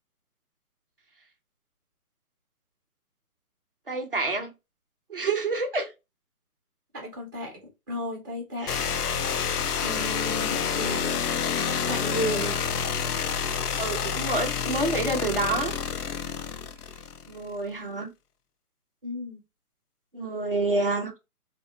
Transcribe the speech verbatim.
Tây Tạng. Lại còn Tạng, rồi Tây Tạng. Ừm, Tạng Quyền. Ừ, chị cũng mới mới nghĩ ra từ đó. Người hả? Ừm, người, à